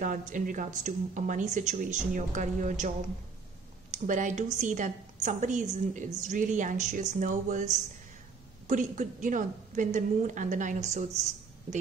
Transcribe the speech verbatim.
in regards to a money situation, your career, job. But I do see that somebody is, is really anxious, nervous. Could, could, you know, when the moon and the nine of swords